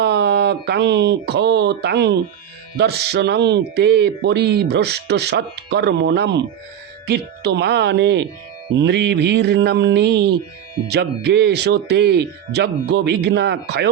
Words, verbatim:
কাঙ্ক্ষতাং দর্শনং তে পরিভ্রষ্ট সৎকর্মণম কীর্তমানে নৃভীর্নম্নি যজ্ঞেশো তে যজ্ঞ বিঘ্না ক্ষয়